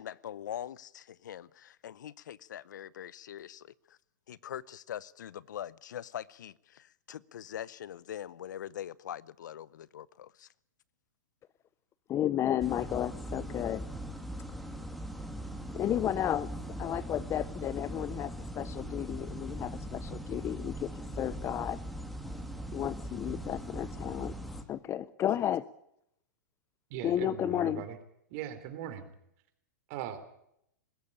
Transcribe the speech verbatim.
that belongs to him, and he takes that very, very seriously. He purchased us through the blood, just like he took possession of them whenever they applied the blood over the doorpost. Amen, Michael. That's so good. Anyone else? I like what Deb said. Everyone has a special duty, and we have a special duty. We get to serve God. He wants to use us and our talents. So good. Go ahead. Yeah, Daniel, good, good morning. Everybody. Yeah, good morning. Uh,